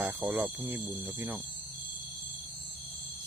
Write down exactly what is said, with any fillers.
เขารอบพรุ่งนี้บุญแล้วพี่น้อง